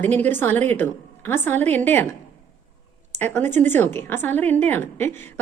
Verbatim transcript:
അതിന് എനിക്കൊരു സാലറി കിട്ടുന്നു. ആ സാലറി എൻ്റെയാണ്. ഒന്ന് ചിന്തിച്ച് നോക്കി, ആ സാലറി എൻ്റെയാണ്. ഏഹ്